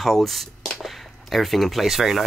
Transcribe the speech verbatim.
holds everything in place very nice.